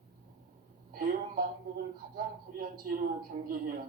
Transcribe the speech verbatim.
대응 방법을 가장 불리한 죄로 경계해야